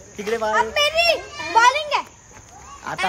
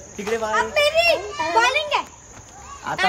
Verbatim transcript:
तिकडे bye bowling आहे आता.